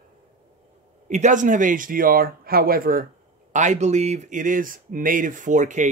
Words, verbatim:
It doesn't have H D R, however, I believe it is native four K